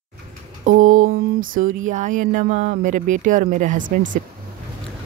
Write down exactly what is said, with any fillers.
ओम सूर्याय नमः। मेरे बेटे और मेरे हस्बैंड से